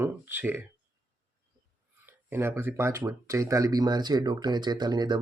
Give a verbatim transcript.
છે. એના પછી પાંચમું, ચૈતાલી બીમાર છે, ડૉક્ટરે ચૈતાલીને દવા